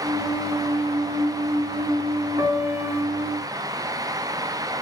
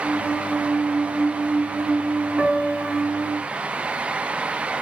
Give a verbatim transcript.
(no speech)